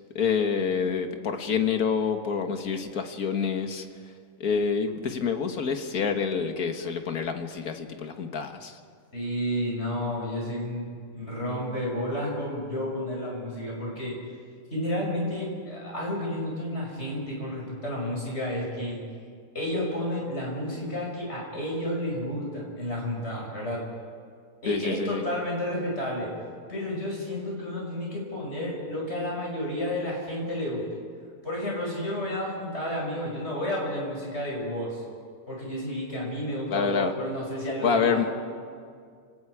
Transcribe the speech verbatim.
eh, por género, por, vamos a decir, situaciones. Eh, decime, vos solés ser el que suele poner la música así, tipo las juntadas. Sí, no, yo soy un rompebolas con yo poner la música, porque generalmente eh, algo que yo noto en la gente con respecto a la música es que ellos ponen la música que a ellos les gusta en las juntadas, ¿verdad? Y Sí, sí, es sí, sí, sí. totalmente respetable, pero yo siento que uno tiene que poner lo que a la mayoría de la gente le guste. Por ejemplo, si yo me voy a una juntada de amigos, yo no voy a poner música de Woz, porque yo sí vi que a mí me gusta Claro, Woz, claro. pero no sé si a los Puede demás. haber